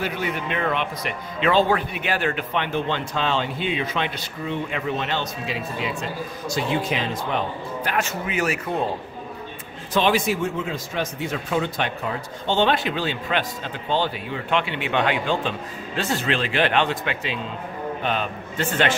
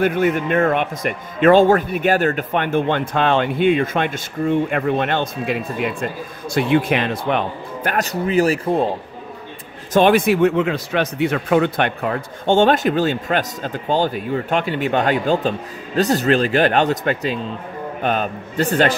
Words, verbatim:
Literally the mirror opposite. You're all working together to find the one tile, and here you're trying to screw everyone else from getting to the exit so you can as well. That's really cool. So obviously we're going to stress that these are prototype cards, although I'm actually really impressed at the quality. You were talking to me about how you built them. This is really good. I was expecting, um, this is actually